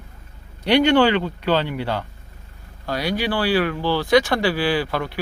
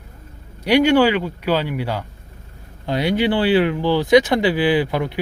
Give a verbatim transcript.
엔진 오일 교환입니다. 아, 엔진 오일 뭐 새 차인데 왜 바로